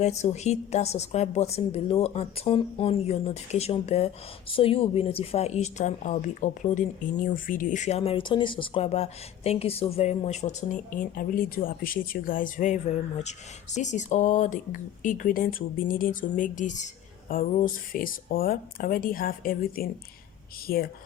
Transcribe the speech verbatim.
to hit that subscribe button below and turn on your notification bell so you will be notified each time I'll be uploading a new video. If you are my returning subscriber, thank you so very much for tuning in. I really do appreciate you guys very very much. So this is all the ingredients we'll be needing to make this uh, rose face oil. I already have everything here.